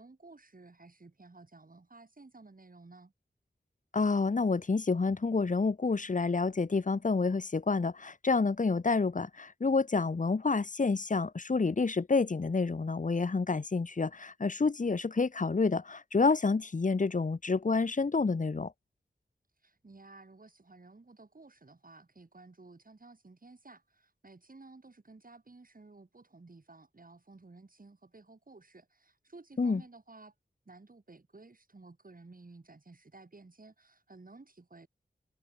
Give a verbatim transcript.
讲故事还是偏好讲文化现象的内容呢？哦，那我挺喜欢通过人物故事来了解地方氛围和习惯的，这样呢更有代入感。如果讲文化现象、梳理历史背景的内容呢，我也很感兴趣啊。呃，书籍也是可以考虑的，主要想体验这种直观生动的内容。你呀，如果喜欢人物的故事的话，可以关注《锵锵行天下》，每期呢都是跟嘉宾深入不同地方，聊风土人情和背后故事。书籍方嗯，面的话，南渡北归是通过个人命运展现时代变迁，很能体会。